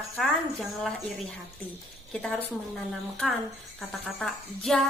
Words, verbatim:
Janganlah iri hati. Kita harus menanamkan kata-kata ja